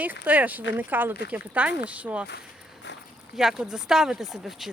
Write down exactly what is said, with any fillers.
У них теж виникало таке питання, що як от заставити себе вчити.